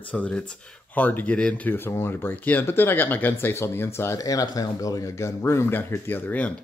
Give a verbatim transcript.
so that it's hard to get into if someone wanted to break in. But then I got my gun safes on the inside, and I plan on building a gun room down here at the other end.